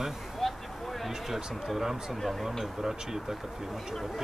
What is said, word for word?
Ešte, ak som to rámcom dal, máme v Rači je taká firma, čo